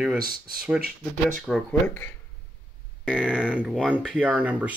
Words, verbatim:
do is switch the disc real quick, and one P R number